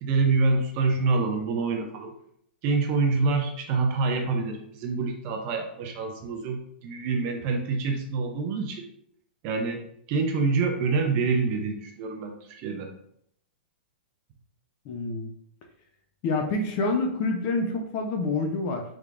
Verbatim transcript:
Gidelim Juventus'tan şunu alalım, bunu oynatalım. Genç oyuncular işte hata yapabilir. Bizim bu ligde hata yapma şansımız yok gibi bir mentalite içerisinde olduğumuz için yani genç oyuncuya önem verilmediğini düşünüyorum ben Türkiye'de. Hmm. Ya peki şu anda kulüplerin çok fazla borcu var.